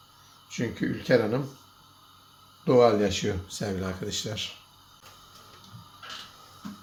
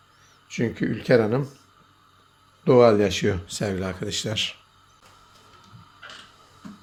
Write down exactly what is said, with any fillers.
Çünkü Ülker Hanım doğal yaşıyor sevgili arkadaşlar.